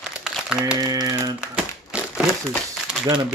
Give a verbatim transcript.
And this is gonna be